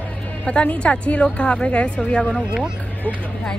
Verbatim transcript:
पता नहीं चाची लोग कहाँ पे गए, so we are gonna walk.